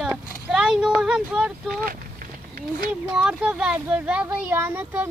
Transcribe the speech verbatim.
Trajnohen për të ndihmuar të verbërve dhe janë të